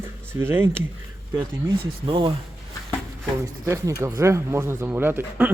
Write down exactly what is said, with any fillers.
свіженький, п'ятий місяць, нова, повністю техніка, вже можна замовляти